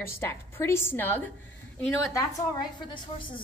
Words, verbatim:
They're stacked pretty snug. And you know what? That's all right for this horse as